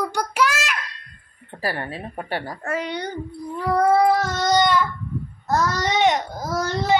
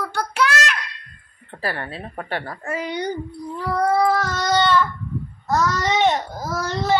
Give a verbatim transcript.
కొట్టానా నేను కొట్టానా